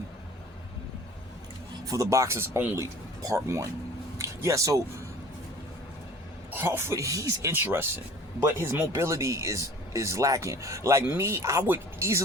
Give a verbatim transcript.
for the boxers only, part one. Yeah, so Crawford, he's interesting, but his mobility is is lacking. Like me, I would easily